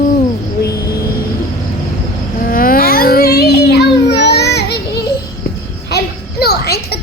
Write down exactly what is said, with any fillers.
Ui.